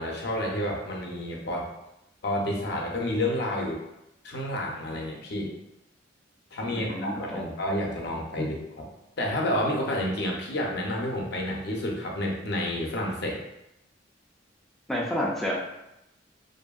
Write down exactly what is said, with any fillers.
ชอบอะไรที่แบบมันมีประวัติศาสตร์แล้วก็มีเรื่องราวอยู่ข้างหลังอะไรเนี่ยพี่ ถ้ามีโอกาสผมก็อยากจะลองไปดูครับแต่ถ้าแบบว่ามีโอกาสจริงๆอ่ะพี่อยากแนะนำให้ผมไปไหนที่สุดครับในในฝรั่งเศสในฝรั่งเศส